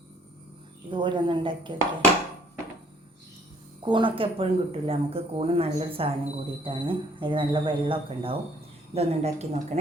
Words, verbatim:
ഇതുപോലെ ഒന്ന് ഉണ്ടാക്കി വയ്ക്കാം. കൂണൊക്കെ എപ്പോഴും കിട്ടില്ല നമുക്ക്. കൂണ് നല്ലൊരു സാധനം കൂടിയിട്ടാണ്. അതിൽ നല്ല വെള്ളമൊക്കെ ഉണ്ടാവും. ഇതൊന്ന് ഉണ്ടാക്കി നോക്കണേ.